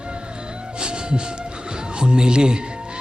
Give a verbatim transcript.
உண்மையிலே